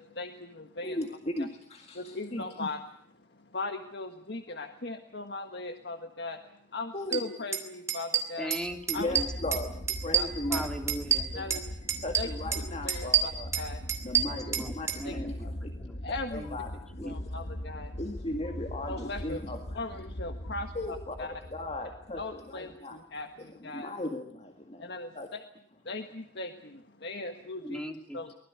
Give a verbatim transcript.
Thank you in advance, Father God. Because even though my body feels weak and I can't feel my legs, Father God, I'm still praising you, Father God. Thank you. I'm yes, Lord. Praise you. Hallelujah. Touch you right now, Father God. The mighty, my mighty name. Everybody, Father God. Each and every argument of worry shall prosper, Father God. No place can happen, God. And I just thank you, thank you, thank you. Thank you, Jesus.